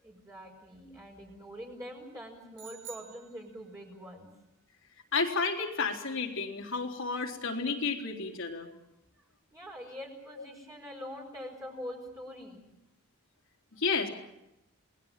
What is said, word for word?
Exactly, and ignoring them turns small problems into big ones. I find it fascinating how hordes communicate with each other. Yeah, air position alone tells a whole story. Yes,